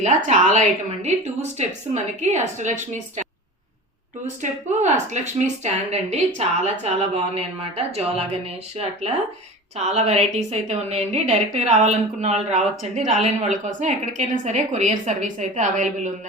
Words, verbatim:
ఇలా చాలా ఐటమ్ అండి. టూ స్టెప్స్ మనకి Ashtalakshmi stand, two step Ashtalakshmi stand అండి. చాలా చాలా బాగున్నాయి అనమాట. జ్వాలా గణేష్ అట్లా చాలా వెరైటీస్ అయితే ఉన్నాయండి. డైరెక్ట్గా రావాలనుకున్న వాళ్ళు రావచ్చండి. రాలేని వాళ్ళ కోసం ఎక్కడికైనా సరే కొరియర్ సర్వీస్ అయితే అవైలబుల్ ఉంది.